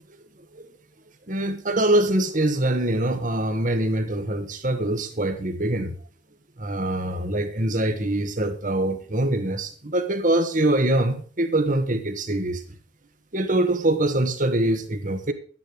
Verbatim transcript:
Mm, adolescence is when you know uh, many mental health struggles quietly begin, uh, like anxiety, self-doubt, loneliness. But because you are young, people don't take it seriously. You're told to focus on studies, ignore fear,